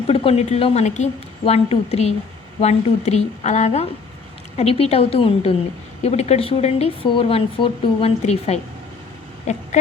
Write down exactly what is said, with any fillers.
ఇప్పుడు కొన్నిట్లో మనకి one two three one two three అలాగా రిపీట్ అవుతూ ఉంటుంది. ఇప్పుడు ఇక్కడ చూడండి four one four two one three five ఎక్కడ